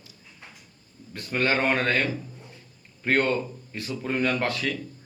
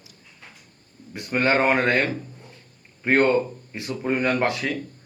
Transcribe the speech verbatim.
বিসমিল্লাহির রহমানির রহিম। প্রিয় ইউসুফপুর ইউনিয়নবাসী,